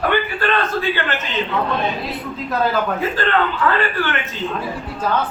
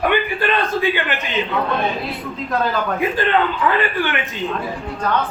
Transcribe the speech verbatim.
हमें कितना स्तुति करना चाहिए, आपण किती स्तुती करायला पाहिजे, कितना आनंद होना चाहिए आणि किती जास्त